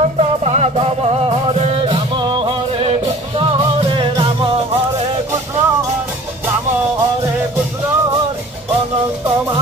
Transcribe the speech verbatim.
Madhav হরে Ram হরে Krishna হরে Ram হরে Krishna হরে Ram হরে Krishna হরে অনন্ত